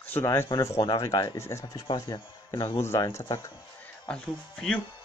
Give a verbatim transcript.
So nice, meine Freunde. Ach, egal. Ist erstmal viel Spaß hier. Genau, so muss es sein. Zack, zack. Also, viel